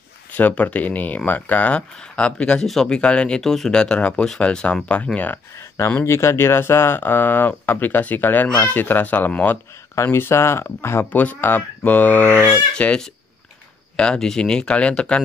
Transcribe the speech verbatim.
seperti ini, maka aplikasi Shopee kalian itu sudah terhapus file sampahnya. Namun jika dirasa uh, aplikasi kalian masih terasa lemot, kalian bisa hapus up uh, change ya. Di sini kalian tekan